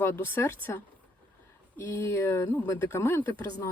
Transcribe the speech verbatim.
до серця, і ну, медикаменти призначили.